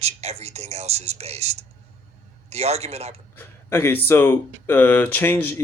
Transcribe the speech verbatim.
everything else is based. The argument I... Okay, so uh, change